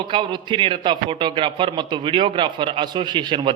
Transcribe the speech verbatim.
ವೃತ್ತಿ ನಿರತ ಫೋಟೋಗ್ರಾಫರ್ ಮತ್ತು ವಿಡಿಯೋಗ್ರಾಫರ್ ಅಸೋಸಿಯೇಷನ್